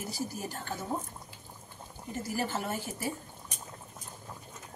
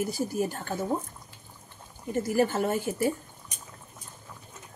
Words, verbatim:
দিয়েছি, দিয়ে ঢাকা দেবো। এটা দিলে ভালো হয় খেতে।